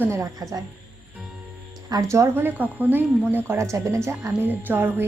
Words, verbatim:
রাখা যায়। আর জ্বর হলে কখনোই মনে করা যাবে না যে আমি জ্বর হয়ে